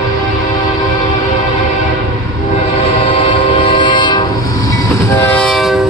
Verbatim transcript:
(no speech)